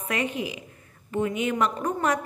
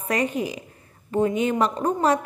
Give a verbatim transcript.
sehi. Bunyi maklumat